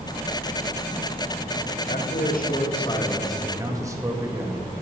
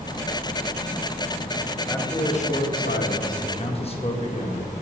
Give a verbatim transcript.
After a short silence, Hans spoke again.